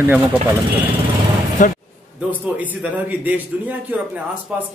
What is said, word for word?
नियमों का पालन करें। दोस्तों, इसी तरह की देश दुनिया की और अपने आसपास